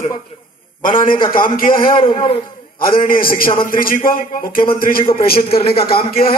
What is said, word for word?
बनाने का काम किया है और आदरणीय शिक्षा मंत्री जी को, मुख्यमंत्री जी को प्रेषित करने का काम किया है।